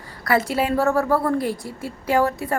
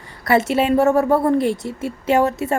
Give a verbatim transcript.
खालची लाईन बरोबर बघून घ्यायची, ती त्यावरतीच